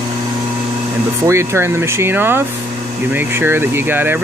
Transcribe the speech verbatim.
And before you turn the machine off, you make sure that you got everything